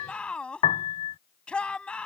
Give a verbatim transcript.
(no speech)